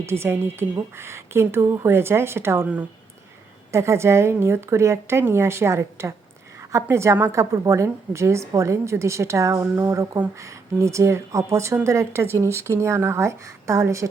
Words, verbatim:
ডিজাইনের কিনবো, কিন্তু হয়ে যায় সেটা অন্য। দেখা যায় নিয়ত করি একটা, নিয়ে আসি আরেকটা। আপনি জামা কাপড় বলেন, ড্রেস বলেন, যদি সেটা অন্য রকম নিজের অপছন্দের একটা জিনিস কিনে আনা হয় তাহলে সেটা